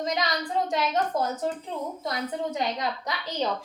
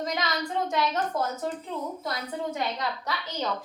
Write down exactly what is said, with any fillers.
तो मेरा आंसर हो जाएगा फॉल्स और ट्रू, तो आंसर हो जाएगा आपका ए ऑप्शन।